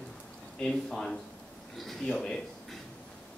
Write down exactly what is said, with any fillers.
infant P of x